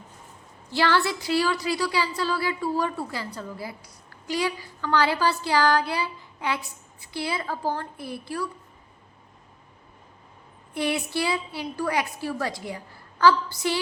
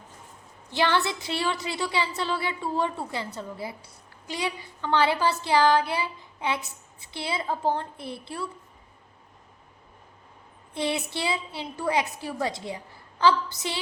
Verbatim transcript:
यहाँ से थ्री और थ्री तो कैंसिल हो गया, टू और टू कैंसिल हो गया। क्लियर, हमारे पास क्या आ गया, एक्स स्क्वेयर अपॉन ए क्यूब, ए स्क्वेयर इंटू एक्स क्यूब बच गया। अब सेम